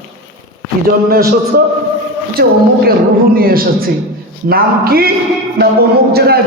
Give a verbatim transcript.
কি জন্য এসেছো? যে অমুকের রূহ নিয়ে এসেছি। নাম কি? না অমুক জায়গায়